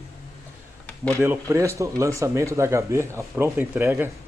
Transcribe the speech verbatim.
Modelo Presto, lançamento da H B, a pronta entrega.